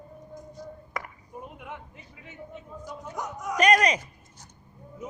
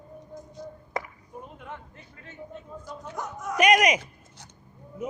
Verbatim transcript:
दे दे